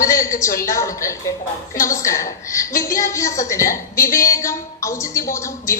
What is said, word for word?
കവിതയൊക്കെ ചൊല്ലാറുണ്ട്. നമസ്കാരം. വിദ്യാഭ്യാസത്തിന് വിവേകം, ഔചിത്യബോധം,